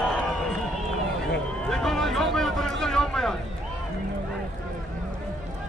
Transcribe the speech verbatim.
이거는 연매야 들어가서 연매야.